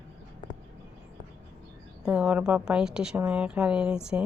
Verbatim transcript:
তো ওর বাবা স্টেশনে খাড়িয়ে রয়েছে।